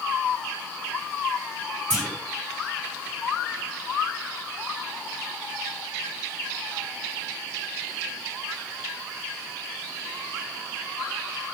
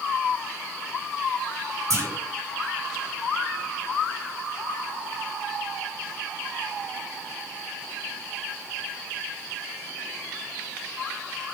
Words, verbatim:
(no speech)